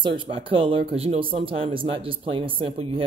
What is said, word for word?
search by color, because you know sometimes it's not just plain and simple. You have